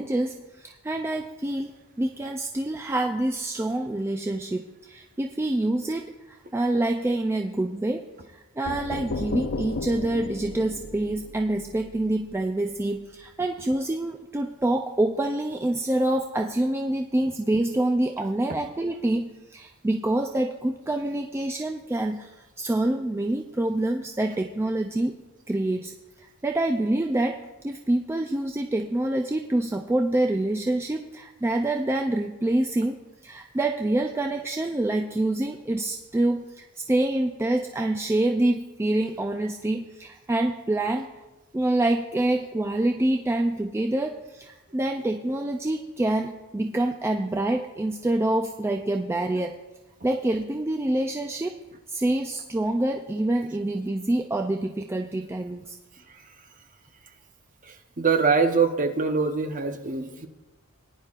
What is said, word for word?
changes, and I feel we can still have this strong relationship if we use it uh, like a, in a good way, uh, like giving each other digital space and respecting the privacy and choosing to talk openly instead of assuming the things based on the online activity, because that good communication can solve many problems that technology creates. That I believe that if people use the technology to support their relationship rather than replacing that real connection, like using it to stay in touch and share the feeling honesty and plan, you know, like a quality time together, then technology can become a bright instead of like a barrier, like helping the relationship stay stronger even in the busy or the difficulty timings. The rise of technology has inf-